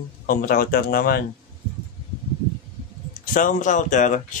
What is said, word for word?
home router naman. Sa home router,